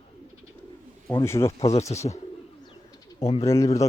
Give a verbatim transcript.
on üç Ocak Pazartesi on bir elli birde